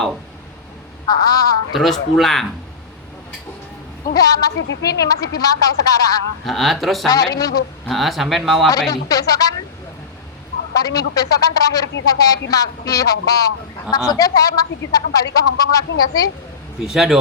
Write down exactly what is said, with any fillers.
Uh-uh. Terus pulang? Enggak, masih di sini, masih di Makau sekarang. Uh-uh, terus sampai hari Minggu. Uh-uh, sampai mau apa hari ini? Minggu besok kan, hari Minggu besok kan terakhir visa saya di, di Hong Kong. Uh-uh. Maksudnya saya masih bisa kembali ke Hong Kong lagi nggak sih? Bisa dong.